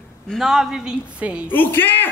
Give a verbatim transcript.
nove e vinte e seis. O quê?